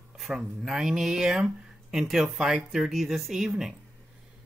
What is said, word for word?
from nine A M until five thirty this evening.